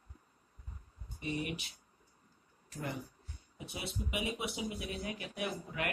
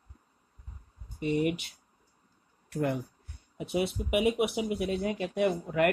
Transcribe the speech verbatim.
Page twelve. अच्छा, इसको पहले क्वेश्चन पे चले जाएं। कहते हैं राइट